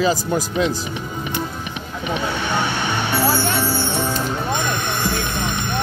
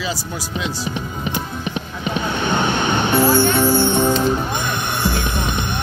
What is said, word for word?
We got some more spins.